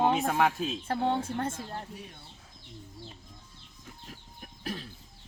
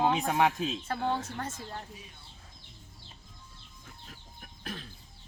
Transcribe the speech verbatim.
บ่มีสมาธิสมองสิมาเสือที